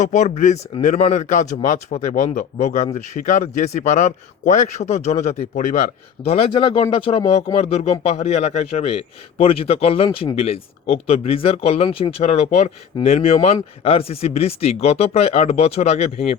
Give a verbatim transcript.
ওপর ব্রিজ নির্মাণের কাজ মাঝপথে বন্ধ, ভোগান্তির শিকার জেসি পাড়ার কয়েক শত জনজাতি পরিবার। ধলাই জেলা গন্ডাছড়া মহকুমার দুর্গম পাহাড়ি এলাকা হিসেবে পরিচিত কল্যাণ সিং ভিলেজ। উক্ত ব্রিজের কল্যাণ সিং ছড়ার ওপর নির্মীয়মান আরসিসি ব্রিজটি গত প্রায় আট বছর আগে ভেঙে